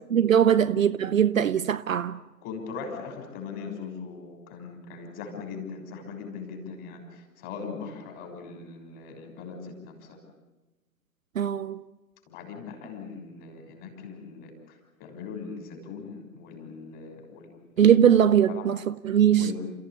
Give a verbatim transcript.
الجو بدأ بيبقى بيبدأ يسقّع. كنت رايح في آخر تمانية زوزو وكان كانت زحمة جدًا، زحمة جدًا، جدًا يعني، سواء البحر أو ال البلد ذات نفسها. آه. وبعدين بقى ال هناك ال بيعملوا الزيتون وال وال اللب الأبيض، ما والبلح تفكّرنيش. وال